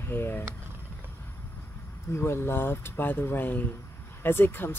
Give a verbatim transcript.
hair. You are loved by the rain as it comes